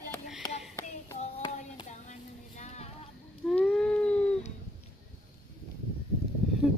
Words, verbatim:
Yung plastic, oo, yung daman nila.